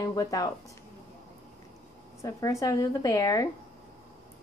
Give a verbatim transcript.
and without. So first I will do the bear.